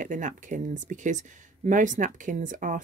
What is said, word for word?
the napkins, because most napkins are